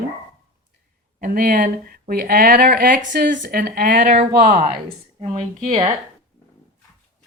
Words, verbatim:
And then we add our x's and add our y's. And we get